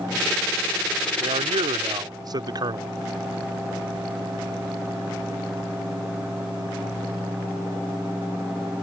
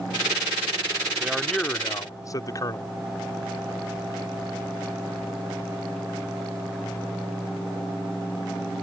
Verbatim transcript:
"They are nearer now," said the colonel.